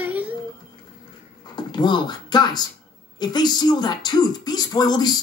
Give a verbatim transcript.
Whoa, guys, if they seal that tooth, Beast Boy will be